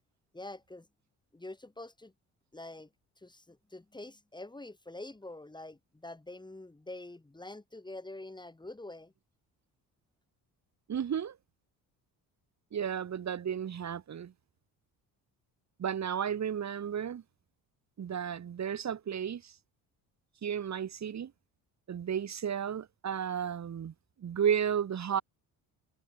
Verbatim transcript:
Yeah, because you're supposed to like to s- to taste every flavor like that they m- they blend together in a good way. Mm-hmm. Yeah, but that didn't happen. But now I remember that there's a place here in my city that they sell um, grilled hot.